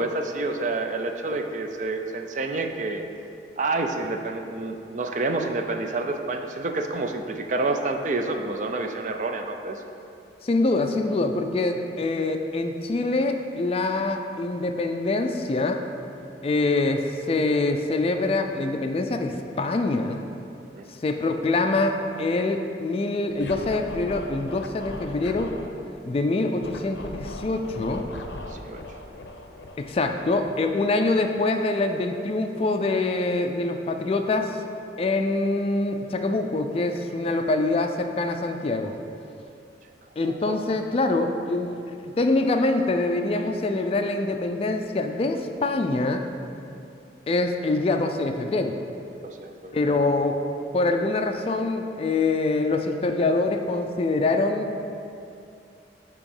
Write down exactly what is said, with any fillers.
Es así, o sea, el hecho de que se, se enseñe que, ay, si nos queríamos independizar de España, siento que es como simplificar bastante y eso nos da una visión errónea, ¿no crees? Sin duda, sin duda, porque eh, en Chile la independencia eh, se celebra, la independencia de España se proclama el, mil, el, doce de febrero, el doce de febrero de mil ochocientos dieciocho. Exacto, eh, un año después de la, del triunfo de, de los patriotas en Chacabuco, que es una localidad cercana a Santiago. Entonces, claro, eh, técnicamente deberíamos celebrar la independencia de España es el día doce de febrero, pero por alguna razón eh, los historiadores consideraron